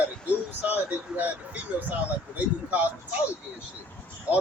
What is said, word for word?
had a dude sign, then you had the female sign, like when they do cosmetology and shit.